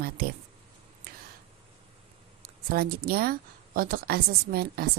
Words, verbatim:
normatif. Selanjutnya, untuk asesmen